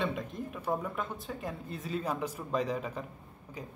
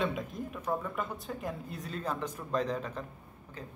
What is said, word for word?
প্রবলেমটা কি? এটা প্রবলেমটা হচ্ছে can easily B understood by the attacker. Okay,